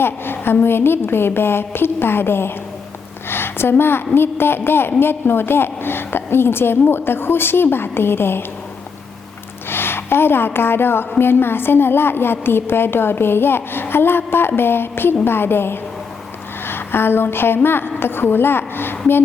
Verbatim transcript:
อเมนิดเรแบพิดบาแดจะมานิดแดะแดะเมียดโนแดะยิงเจมุตะคู่ชีบาเตแดแอดากาดอเมียนมาเซนละยาตีแปรดอเดแยะอลาปะแบพิดบาแดอาลงแทมะตะคูละเมียน